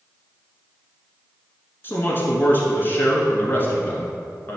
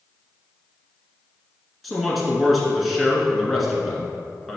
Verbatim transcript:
So much the worse for the sheriff and the rest of them.